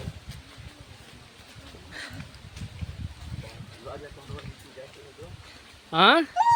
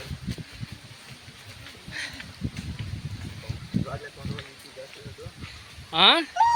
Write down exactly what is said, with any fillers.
Hah?